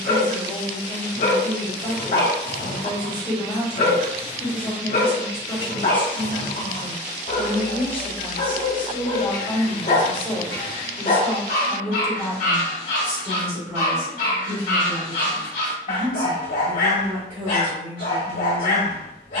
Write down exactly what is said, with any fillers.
Surprise, giving me a